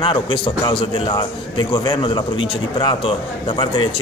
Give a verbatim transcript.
Questo a causa della, del governo della provincia di Prato da parte del